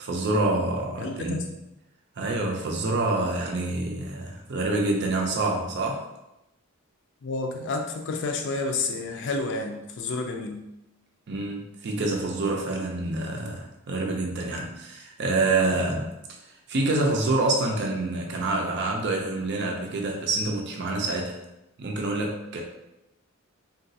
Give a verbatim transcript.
فزورة انت. ايوه فزورة يعني غريبة جدا، يعني صعبة صح. هو قعدت أفكر فيها شوية بس حلوة يعني فزورة جميلة. مم. في كذا فزورة فعلا آه، غريبة جدا يعني. آه، في كذا فزورة أصلا كان كان ع- عبده قايلهم لنا قبل كده، بس أنت ما كنتش معانا ساعتها. ممكن أقول لك